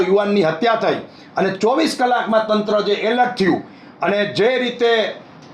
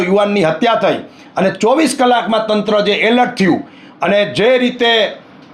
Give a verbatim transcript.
યુવાનની હત્યા થઈ અને ચોવીસ કલાકમાં તંત્ર જે એલર્ટ થયું અને જે રીતે